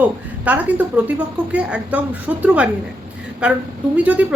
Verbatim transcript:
তারা কিন্তু প্রতিপক্ষকে একদম শত্রু বানিয়ে নেয়। কারণ তুমি যদি